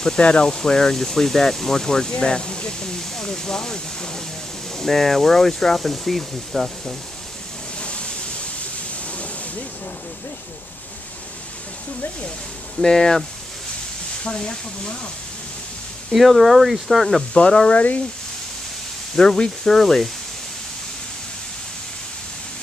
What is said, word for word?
put that elsewhere and just leave that more towards yeah, the back. You get some other flowers to put in there. Nah, we're always dropping seeds and stuff, so. These things are vicious. There's too many of them. Nah. Just cut half of them out. You know, they're already starting to bud already. They're weeks early.